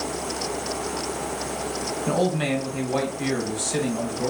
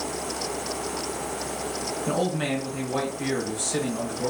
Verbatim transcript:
An old man with a white beard was sitting on the door.